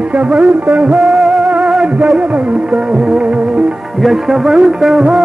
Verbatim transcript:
यशवंत हो जयवंत हो यशवंत हो